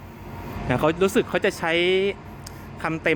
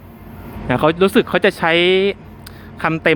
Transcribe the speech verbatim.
เขารู้สึกเขาจะใช้คำเต็ม